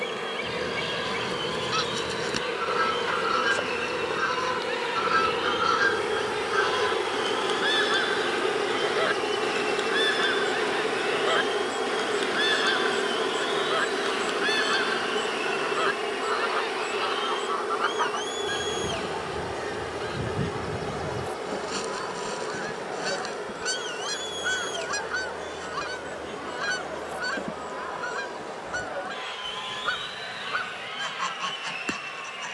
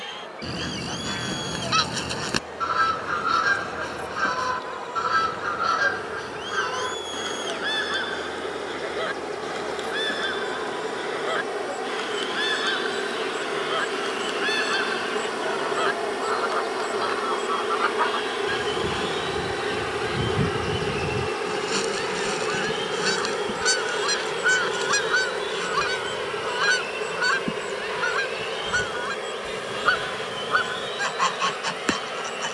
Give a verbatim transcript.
(no speech)